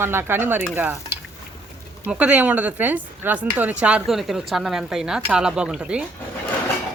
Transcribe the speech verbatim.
అన్నా కానీ మరి ఇంకా ముక్కదేముండదు ఫ్రెండ్స్, రసంతో చారుతో తినొచ్చు అన్నం ఎంతైనా, చాలా బాగుంటుంది.